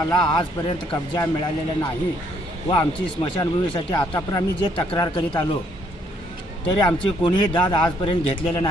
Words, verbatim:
मला आजपर्यंत कब्जा मिळालेला नाही व आमची स्मशानभूमीसाठी आतापर्यंत आम्ही जे तक्रार करीत आलो तरी आमची कोणीही दाद आजपर्यंत घेतलेला नाही।